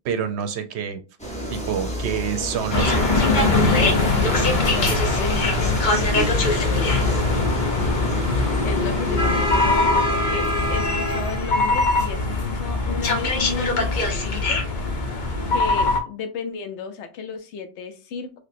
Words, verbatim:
pero no sé qué, tipo, qué son los Magno에 녹색 비켜졌습니다. 건너라도 좋습니다. 정면 신호로 바뀌었습니다. Que dependiendo, o sea, que los siete círculos